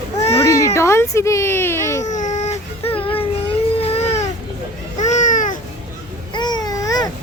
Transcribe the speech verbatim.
ನೋಡಿ ಇಲ್ಲಿ ಡಾಲ್ಸ್ ಇದೆ.